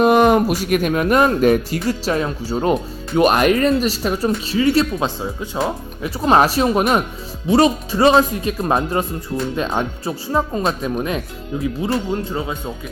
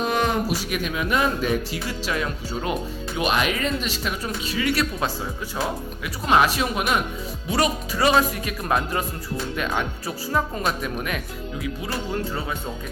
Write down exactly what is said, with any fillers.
보시게 되면은 네, 디귿자형 구조로 이 아일랜드 식탁을 좀 길게 뽑았어요. 그쵸? 네, 조금 아쉬운 거는 무릎 들어갈 수 있게끔 만들었으면 좋은데 안쪽 수납 공간 때문에 여기 무릎은 들어갈 수 없게끔